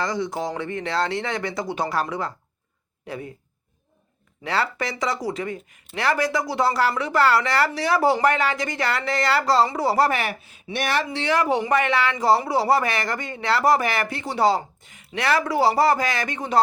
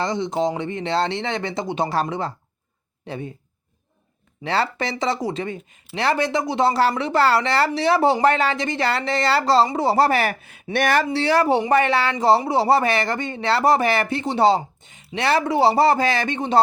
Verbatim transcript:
ก็คือกองเลยพี่เนี่ยอันนี้น่าจะเป็นตะกุดทองคำหรือเปล่าเนี่ยพี่นะครับเป็นตะกุดใช่พี่นะครับเป็นตะกุดทองคำหรือเปล่านะครับเนื้อผงใบลานจะพี่จ๋านะครับของหลวงพ่อแพรนะครับเนื้อผงใบลานของหลวงพ่อแพรครับพี่นะครับพ่อแพรพี่คุณทองนะครับหลวงพ่อแพรพี่คุณทอง